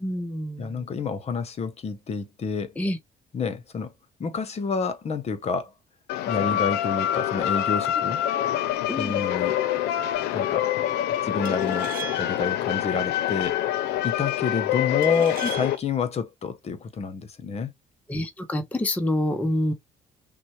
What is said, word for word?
うーいや、ん。なんか今お話を聞いていて、ええ。ね、その昔はなんていうか、やりがいというか、その営業職っていうのに、なんか自分なりのやりがいを感じられていたけれども、ええ。最近はちょっとっていうことなんですね。ええ、なんかやっぱりその、うん